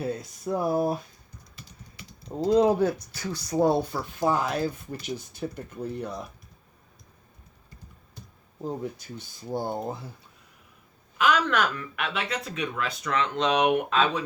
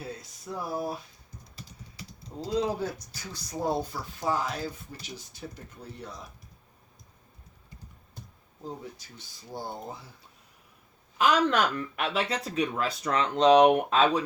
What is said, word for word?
Okay, so a little bit too slow for five, which is typically uh, a little bit too slow. I'm not, like, that's a good restaurant low. I wouldn't